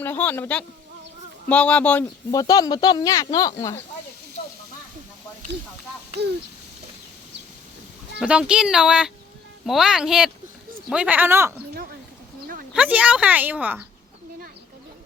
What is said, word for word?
เลยห่อนนะจักบอกว่าบ่บ่ต้มบ่ต้มยากเนาะว่ะบ่ต้องกินเนาะว่ะบ่ว่างเฮ็ดบ่มีไผเอาเนาะถ้าสิเอาให้พอ